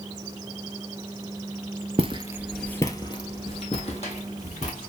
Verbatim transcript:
(no speech)